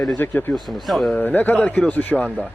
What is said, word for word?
Ailecek yapıyorsunuz. Ee, ne kadar evet. kilosu şu anda?